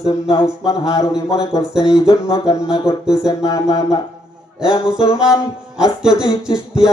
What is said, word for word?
করছেন না, ওসমান হারুনি মনে করছেন এই জন্য কান্না করতেছেন। না না না, এ মুসলমান, আজকে যে চিশতিয়া